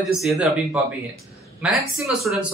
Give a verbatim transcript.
எது அப்படின்னு பாப்பீங்க. Maximum students